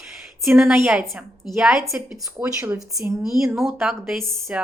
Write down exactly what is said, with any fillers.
Ціни на яйця. Яйця підскочили в ціні, ну так, десь